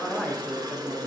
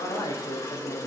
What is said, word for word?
I like it.